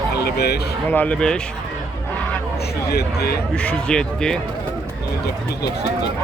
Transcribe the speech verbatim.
elli beş, nol elli beş, üç yüz yedi, üç yüz yedi, nol dokuz doksan dokuz.